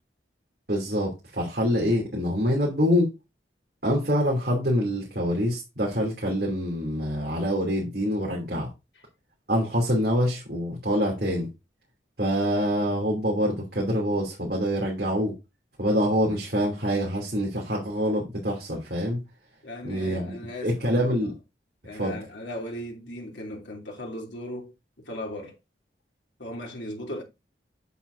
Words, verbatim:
بالظبط. فالحل ايه؟ ان هم ينبهوه. قام فعلا حد من الكواليس دخل كلم آه، علاء ولي الدين ورجعه. قام حاصل نوش وطالع تاني. فهوبا برضه الكادر باظ، فبدأوا يرجعوه. فبدأ هو مش فاهم حاجة، حاسس إن في حاجة غلط بتحصل، فاهم يعني يعني أنا آسف الكلام برضه. ال... يعني اتفضل. علاء ولي الدين كان كان تخلص دوره وطلع بره، فهم عشان يظبطوا